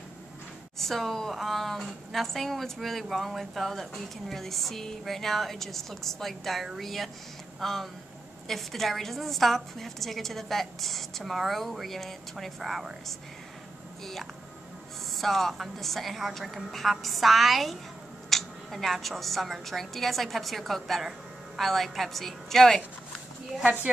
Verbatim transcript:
So um, nothing was really wrong with Belle that we can really see right now. It just looks like diarrhea. Um, if the diarrhea doesn't stop, we have to take her to the vet tomorrow. We're giving it twenty-four hours. Yeah. So I'm just sitting here drinking Pepsi, a natural summer drink. Do you guys like Pepsi or Coke better? I like Pepsi. Joey, yeah. Pepsi.